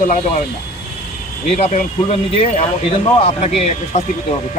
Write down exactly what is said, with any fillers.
লাগাতে পারেন না। এটা আপনি এখন খুলবেন নিজে, এই জন্য আপনাকে শাস্তি পেতে হবে।